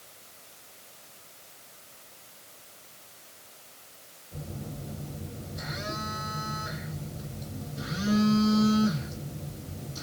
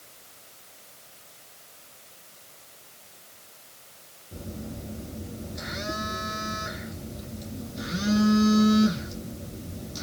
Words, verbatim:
(no speech)